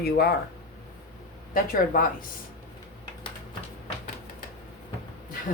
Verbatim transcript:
you are. That's your advice.